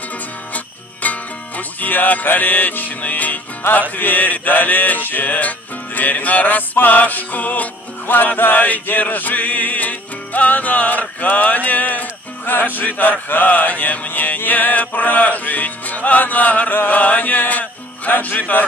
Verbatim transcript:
Пусть я калечный, а дверь далече, дверь нараспашку, хватай, держи, а на аркане вхожи, тархане, мне не прожить, а на аркане вхожи, тархане.